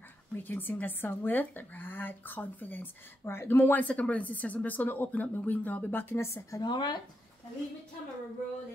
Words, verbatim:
We can sing that song with, right, confidence. Right, give me one second, brothers and sisters. I'm just going to open up my window. I'll be back in a second, all right? I'll leave the camera rolling.